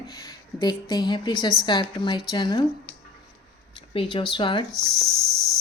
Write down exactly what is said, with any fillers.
देखते हैं। Please subscribe to my channel page of swords.